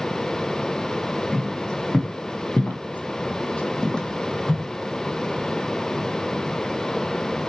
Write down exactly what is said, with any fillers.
(no speech)